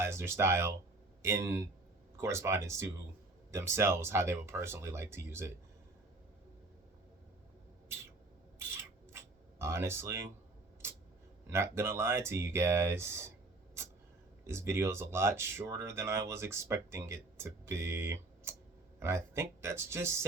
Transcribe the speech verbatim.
their style in correspondence to themselves, how they would personally like to use it. Honestly, not gonna lie to you guys, this video is a lot shorter than I was expecting it to be, and I think that's just